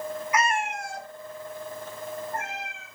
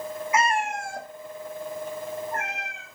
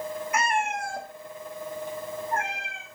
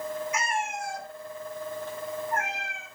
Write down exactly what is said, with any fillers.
(no speech)